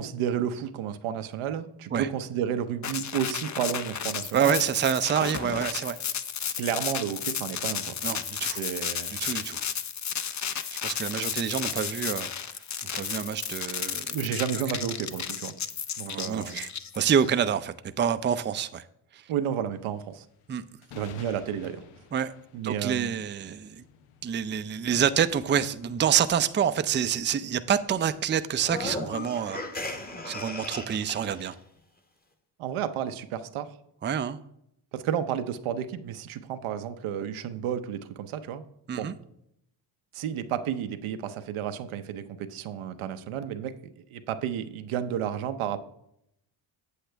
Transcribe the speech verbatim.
Considérer le foot comme un sport national, tu peux Ouais. considérer le rugby aussi pas loin d'un sport Ouais, national. ouais, ça ça ça arrive, ouais, ouais, c'est vrai. Clairement, le hockey, c'en est pas un, quoi. Non, du tout. C'est Du tout, du tout. Je pense que la majorité des gens n'ont pas vu, heu, n'ont pas vu un match de J'ai jamais vu un match de hockey pour le coup, tu vois? Donc, heu, moi non plus. Bah si, au Canada, en fait, mais pas pas en France, ouais. oui, non, voilà, mais pas en France. Mmh. Enfin, ni à la télé d'ailleurs. Ouais, Mais donc euh, les les les les les athlètes, donc ouais, dans certains sports, en fait, c'est c'est c'est il y a pas tant d'athlètes que ça qui sont vraiment, heu, qui sont vraiment trop payés, si on regarde bien. en vrai, à part les superstars, Ouais, hein. parce que là, on parlait de sport d'équipe, mais si tu prends par exemple euh, Usain Bolt ou des trucs comme ça, tu vois? Bon, Mmh. si il est pas payé, il est payé par sa fédération quand il fait des compétitions internationales, mais le mec est pas payé. Il gagne de l'argent par,